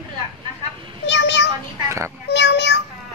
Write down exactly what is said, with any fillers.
เผือกนะครับเมียวเมียวตอนนี้ตาเมียวเมียว